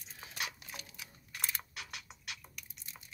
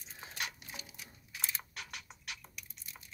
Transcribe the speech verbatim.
(no speech)